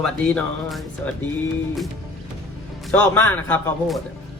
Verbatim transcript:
สวัสดีน้อยสวัสดีชอบมากนะครับข้าวโพด